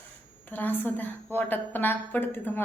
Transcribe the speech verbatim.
तर असं द्या, पोटात पण आग पडते तुम्हाला.